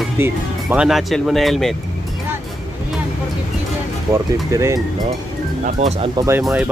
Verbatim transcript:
fifteen. Mga nutshell mo na helmet? Yan, four fifty din. four fifty rin, no? Tapos, ano pa ba yung mga iba?